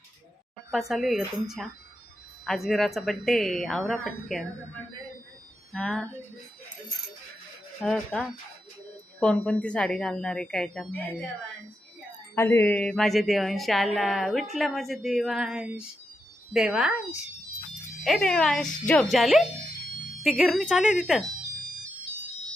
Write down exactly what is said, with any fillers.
गप्पा चालू आहे का तुमच्या? आज विराचा बड्डे, आवरा पटक्यान. हां हो का? कोणकोणती साडी घालणार आहे, काय करणार आहे? अरे माझे देवांश आला, उठला माझे देवांश. देवांश ए देवांश, झोप झाली? ती गिरणी चालू आहे तिथं.